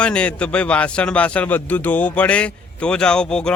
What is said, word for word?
ને તો ભાઈ વાસણ બાસણ બધું ધોવું પડે તો જ આવો પ્રોગ્રામ